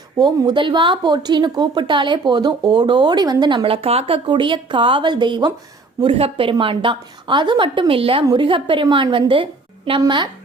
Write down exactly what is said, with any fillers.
ஓம் முதல்வா போற்றின்னு கூப்பிட்டாலே போதும் ஓடோடி வந்து நம்மளை காக்கக்கூடிய காவல் தெய்வம் முருகப்பெருமான் தான். அது மட்டும் இல்லை, முருகப்பெருமான் வந்து நம்ம